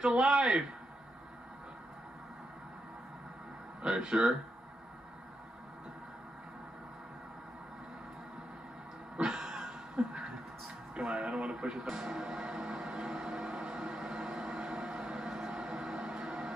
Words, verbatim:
alive. Are you sure? Come on, I don't want to push it back.